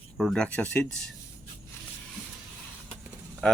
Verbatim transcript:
production seeds.